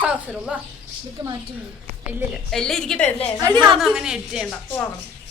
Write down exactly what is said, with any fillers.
മാറ്റി എല്ലാം ഇരിക്കട്ടെ അല്ലേ അങ്ങനെ എഡിറ്റ് ചെയ്യണ്ട പോകണം.